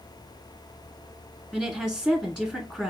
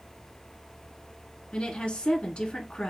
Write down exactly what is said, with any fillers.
and it has seven different crows.